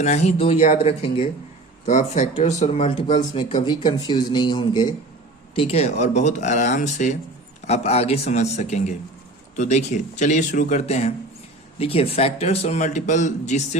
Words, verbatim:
इतना ही दो याद रखेंगे तो आप फैक्टर्स और मल्टीपल्स में कभी कंफ्यूज नहीं होंगे, ठीक है, और बहुत आराम से आप आगे समझ सकेंगे। तो देखिए, चलिए शुरू करते हैं। देखिए, फैक्टर्स और मल्टीपल जिससे